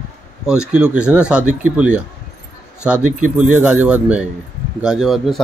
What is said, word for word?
और इसकी लोकेशन है सादिक की पुलिया। सादिक की पुलिया गाजियाबाद में है। ये गाजियाबाद में